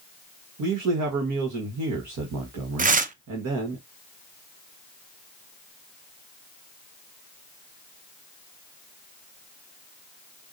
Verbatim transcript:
We usually have our meals in here, said Montgomery, and then...